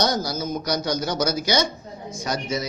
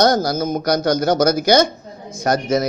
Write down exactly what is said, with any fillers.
ನನ್ನ ಮುಖಾಂತರ ಅಲ್ದಿರ ಬರೋದಕ್ಕೆ ಸಾಧ್ಯನೇ